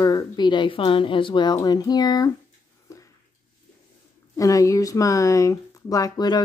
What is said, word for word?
for B-Day fun as well in here. And I use my Black Widow